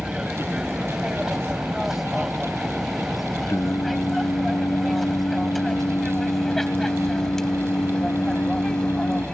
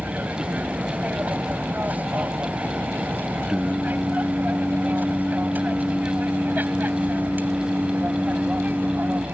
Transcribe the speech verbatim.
(no speech)